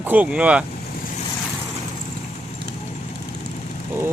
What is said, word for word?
คุ้งเลยว่ะ